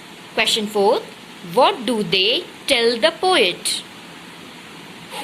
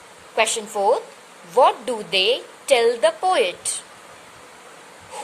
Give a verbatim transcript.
Question four. What do they tell the poet?